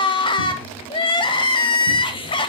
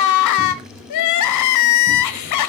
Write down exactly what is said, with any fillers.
(no speech)